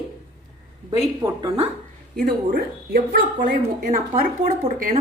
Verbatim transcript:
Wait போட்டோம்னா இது ஒரு எவ்வளோ குலையுமோ, ஏன்னா பருப்போடு போட்டிருக்கேன். ஏன்னா